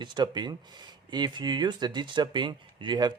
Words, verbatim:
digital pin. If you use the digital pin, you have